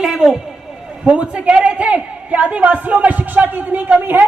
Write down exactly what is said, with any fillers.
है वो वो मुझसे कह रहे थे कि आदिवासियों में शिक्षा की इतनी कमी है